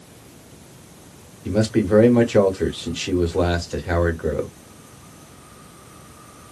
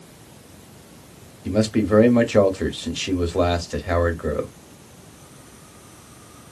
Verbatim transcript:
You must be very much altered since she was last at Howard Grove.